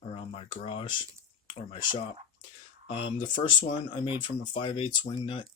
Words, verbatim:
around my garage or my shop. Um, the first one I made from a five eighths wing nut